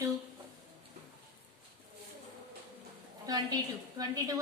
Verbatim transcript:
two, twenty-two, twenty-two